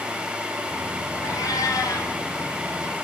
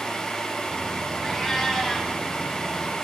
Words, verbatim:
(no speech)